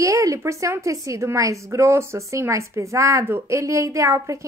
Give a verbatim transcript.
E ele, por ser um tecido mais grosso, assim, mais pesado, ele é ideal para quem